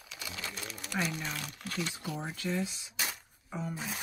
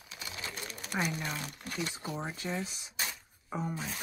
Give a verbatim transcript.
I know. He's gorgeous. Oh my